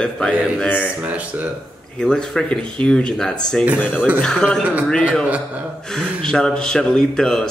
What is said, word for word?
by yeah, him there. He smashed that. He looks freaking huge in that singlet. It looks unreal. Shout out to Chevelito.